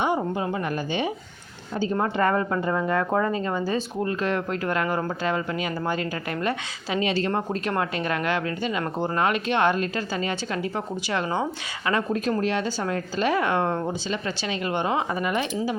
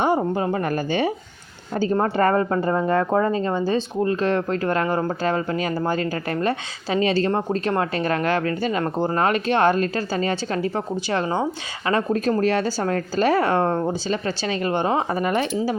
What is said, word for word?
ரொம்ப ரொம்ப நல்லது. அதிகமாக ட்ராவல் பண்ணுறவங்க, குழந்தைங்க வந்து ஸ்கூலுக்கு போயிட்டு வராங்க ரொம்ப ட்ராவல் பண்ணி, அந்த மாதிரின்ற டைமில் தண்ணி அதிகமாக குடிக்க மாட்டேங்கிறாங்க அப்படின்றது நமக்கு ஒரு நாளைக்கு ஆறு லிட்டர் தண்ணியாச்சும் கண்டிப்பாக குடிச்சாகணும். ஆனால் குடிக்க முடியாத சமயத்தில் ஒரு சில பிரச்சனைகள் வரும். அதனால் இந்த